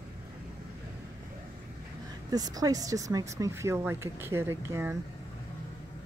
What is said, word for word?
This place just makes me feel like a kid again.